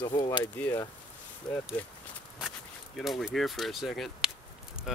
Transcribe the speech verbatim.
The whole idea. I have to get over here for a second.